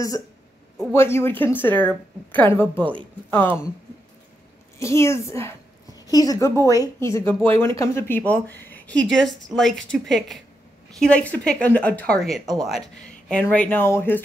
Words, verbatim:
is what you would consider kind of a bully. Um, he is, he's a good boy. He's a good boy when it comes to people. He just likes to pick, he likes to pick a, a target a lot. And right now, his